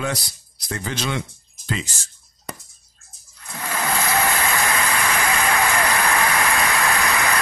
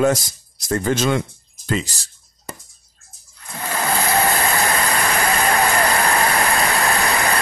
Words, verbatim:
Bless, stay vigilant, peace.